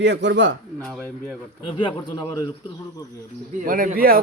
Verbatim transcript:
বিয়ে করবা না ভাই বিয়ে করতে বিয়ে করতে না আবার রূপ শুরু করবে মানে বিয়ে